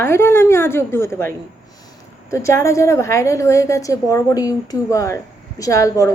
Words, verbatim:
Viral আমি আজ অবধি হতে পারিনি। তো যারা যারা ভাইরাল হয়ে গেছে, বড় বড় ইউটিউবার, বিশাল বড়